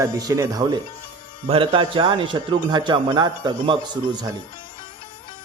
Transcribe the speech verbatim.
दिशेने धावले. भरताच्या आणि शत्रुघ्नाच्या मनात तगमग सुरू झाली.